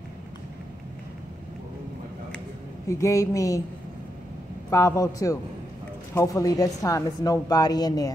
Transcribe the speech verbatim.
He gave me five oh two. Hopefully this time there's nobody in there.